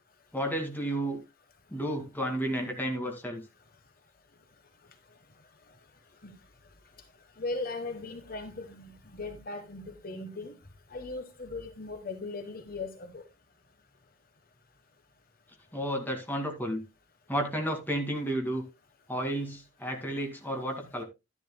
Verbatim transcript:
What else do you do to unwind and entertain yourself? Well, I have been trying to get back into painting. I used to do it more regularly years ago. Oh, that's wonderful. What kind of painting do you do? Oils, acrylics, or watercolor?